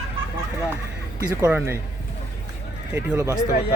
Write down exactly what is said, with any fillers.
কিছু করার নেই, এটি হলো বাস্তবতা।